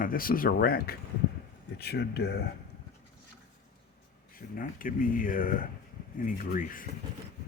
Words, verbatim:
Now, this is a wreck. It should uh, should not give me uh, any grief.